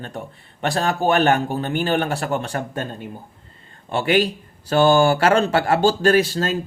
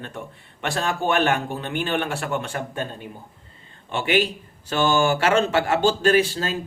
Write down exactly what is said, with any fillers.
na to. Basta ako alang kung naminaw lang ka sa ko, masabtan na nimo. Okay? So karon pag abot there is nine